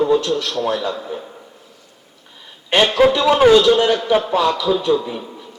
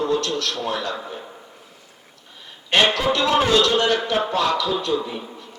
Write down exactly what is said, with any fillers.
বছর সময় লাগবে। এক কোটি মণ ওজনের একটা পাথর যদি